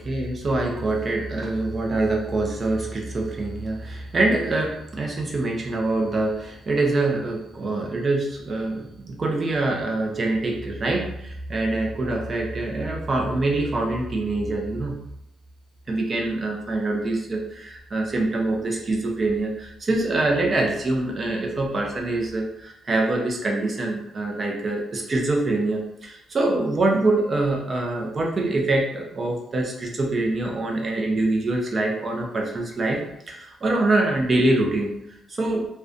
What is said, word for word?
Okay, so I got it. Uh, what are the causes of schizophrenia? And uh, uh, since you mentioned about the, it is a, uh, uh, it is uh, could be a, uh genetic, right? And uh, could affect uh, found, mainly found in teenagers. You know, and we can uh, find out this uh, uh, symptom of the schizophrenia. Since uh, let us assume uh, if a person is uh, have uh, this condition uh, like uh, schizophrenia, so what would uh, uh, what will effect of the schizophrenia on an individual's life, on a person's life, or on a daily routine? So